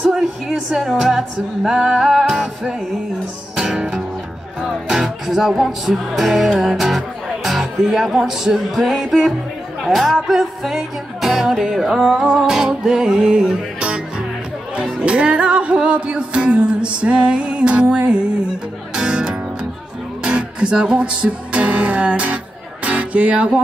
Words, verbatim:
That's what he said right to my face. Cause I want you bad, yeah, I want you, baby. I've been thinking about it all day, and I hope you feel the same way. Cause I want you bad, yeah, I want